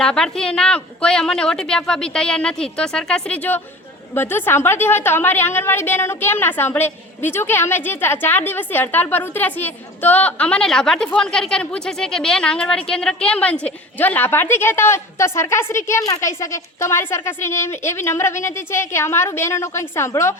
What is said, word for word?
લાભાર્થીના કોઈ અમને ઓટીપી આપવા બી તૈયાર નથી. તો સરકારશ્રી જો બધું સાંભળતી હોય તો અમારી આંગણવાડી બહેનોનું કેમ ના સાંભળે? બીજું કે અમે જે ચાર દિવસથી હડતાલ પર ઉતર્યા છીએ તો અમને લાભાર્થી ફોન કરી કરીને પૂછે છે કે બેન આંગણવાડી કેન્દ્ર કેમ બંધ છે? જો લાભાર્થી કહેતા હોય તો સરકારશ્રી કેમ ના કહી શકે? તો મારી સરકારશ્રીને એવી નમ્ર વિનંતી છે કે અમારું બહેનોનું કંઈક સાંભળો.